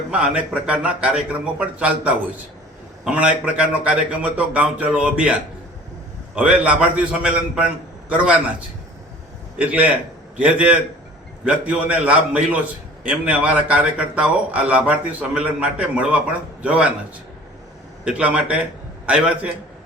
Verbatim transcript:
અનેક પ્રકારના કાર્યક્રમો પણ ચાલતા હોય છે. હમણાં એક પ્રકારનો કાર્યક્રમ હતો ગાંવ ચલો અભિયાન. હવે લાભાર્થી સંમેલન પણ કરવાના છે. એટલે જે જે વ્યક્તિઓને લાભ મળ્યો છે એમને અમારા કાર્યકર્તાઓ આ લાભાર્થી સંમેલન માટે મળવા પણ જવાના છે. એટલા માટે આવ્યા છે.